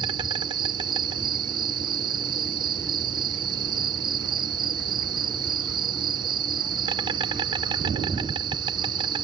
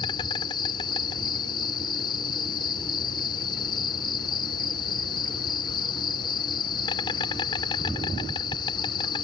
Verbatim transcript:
(no speech)